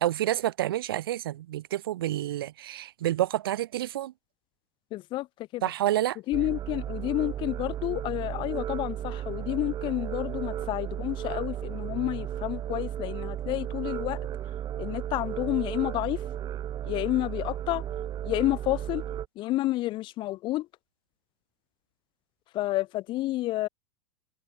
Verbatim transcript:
او في ناس ما بتعملش اساسا، بيكتفوا بال بالباقه بتاعه التليفون. بالظبط كده. صح ولا لا؟ ودي ممكن ودي ممكن برضو آه ايوه طبعا صح، ودي ممكن برضو ما تساعدهمش قوي في ان هم يفهموا كويس، لان هتلاقي طول الوقت النت عندهم يا اما ضعيف، يا اما بيقطع، يا اما فاصل، يا اما م- مش موجود. ف... فدي